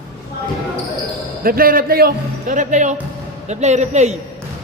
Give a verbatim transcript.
Replay, replay oh. Replay oh. Replay, replay.